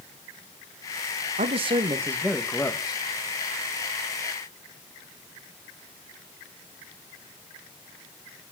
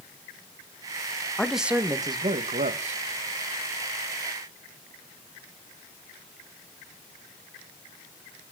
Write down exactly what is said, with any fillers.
Our discernment is very close.